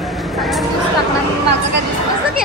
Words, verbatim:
Saya terus karena maka kan